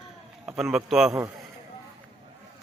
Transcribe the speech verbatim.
आपण बघतो आहोत